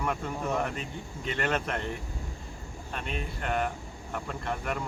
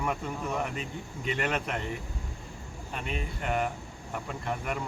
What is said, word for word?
माध्यमातून तो आधी गेलेलाच आहे आणि आपण खासदार